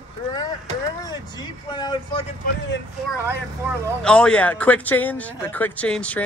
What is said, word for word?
Remember, remember the Jeep when I would fucking put it in four high and four low? Oh yeah, quick change, yeah. The quick change train.